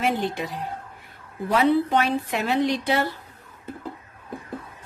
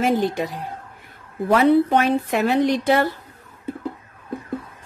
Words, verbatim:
one litre है, one point seven litre